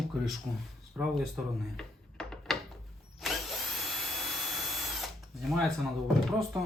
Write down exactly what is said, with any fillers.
кришку з правої сторони. Знімається вона доволі просто.